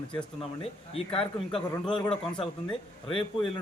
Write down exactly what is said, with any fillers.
చేస్తున్నామండి. ఈ కార్యక్రమం ఇంకా రెండు రోజులు కూడా కొనసాగుతుంది. రేపు